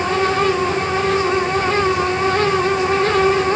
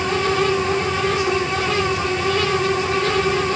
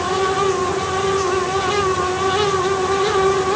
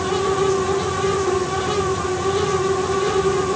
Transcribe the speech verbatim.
(no speech)